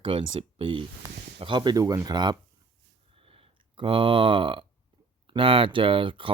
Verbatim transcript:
เกินสิบปีเราเข้าไปดูกันครับก็น่าจะ